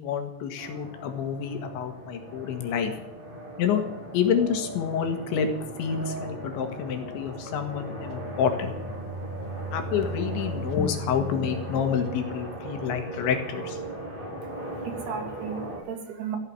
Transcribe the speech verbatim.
want to shoot a movie about my boring life. You know, even the small clip feels like a documentary of someone important. Apple really knows how to make normal people feel like directors. Exactly. The cinema